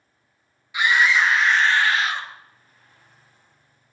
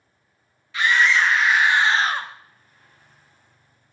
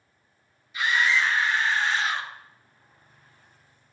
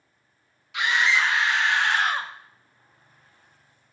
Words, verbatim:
(no speech)